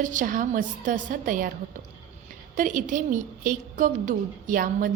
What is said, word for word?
तर चहा मस्त असा तयार होतो. तर इथे मी एक कप दूध यामध्ये